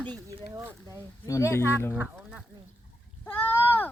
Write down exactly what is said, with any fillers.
ดีแล้วได้นี่ได้ทางเขาน่ะนี่